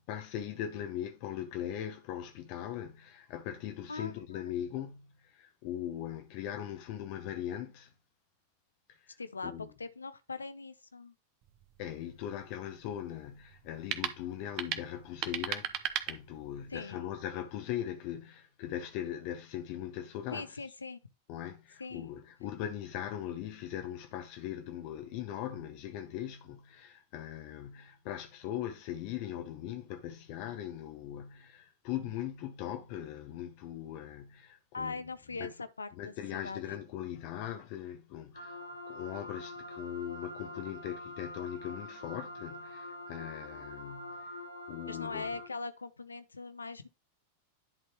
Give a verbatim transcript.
Para a saída de Lamego, para o Leclerc, para o hospital, a partir do Ah, centro de Lamego, o, eh, criaram no fundo uma variante. estive lá há pouco O, tempo, não reparei nisso. é, e toda aquela zona ali do túnel e da Raposeira, portanto, da Sim, famosa Raposeira, que, que deves ter, deves sentir muita sim, saudade, sim, sim, não é? sim. O- urbanizaram ali, fizeram um espaço verde enorme, gigantesco, ah, para as pessoas saírem ao domingo para passearem, o- tudo muito top, muito ah, com Ai, não fui a essa parte da materiais de cidade. grande qualidade, com, com obras de- com uma componente arquitetónica muito forte. ah, Mas não é o, aquela componente mais.